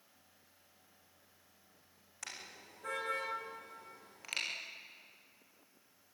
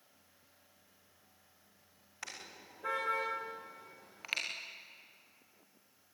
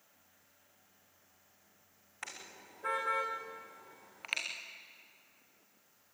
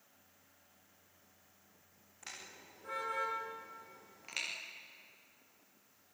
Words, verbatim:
(no speech)